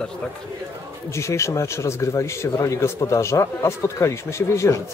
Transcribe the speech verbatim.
Tak? Dzisiejszy mecz rozgrywaliście w roli gospodarza, a spotkaliśmy się w Jezierzyc.